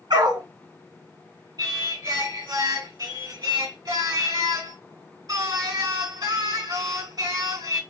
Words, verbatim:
(no speech)